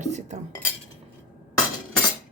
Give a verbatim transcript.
Там.